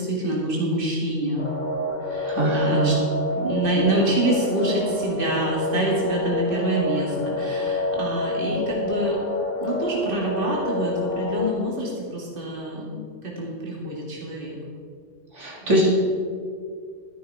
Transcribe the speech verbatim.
Действительно нужно мужчине. А, ш на научились слушать себя, ставить себя там на первое место. А, и как бы, ну, тоже прорабатывают в определенном возрасте, просто к этому приходит человек. То есть